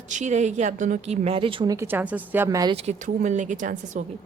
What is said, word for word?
अच्छी रहेगी, आप दोनों की मैरिज होने के चांसेस या मैरिज के थ्रू मिलने के चांसेस होगी।